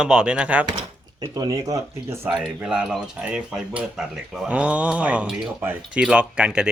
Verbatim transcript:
มาบอกด้วยนะครับไอ้ตัวนี้ก็ที่จะใส่เวลาเราใช้ไฟเบอร์ตัดเหล็กแล้วใส่ตรงนี้เข้าไปที่ล็อกกันกระเด็น